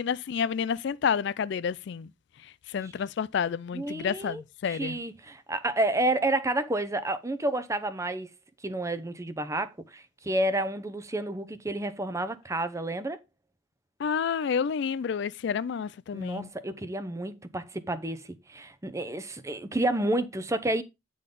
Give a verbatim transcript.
assim, a menina sentada na cadeira, assim, sendo transportada. Muito Gente. engraçado, sério. Era, era cada coisa. Um que eu gostava mais, que não é muito de barraco, que era um do Luciano Huck, que ele reformava casa, lembra? Ah, eu lembro. Esse era massa também. Nossa, eu queria muito participar desse. Eu queria muito, só que aí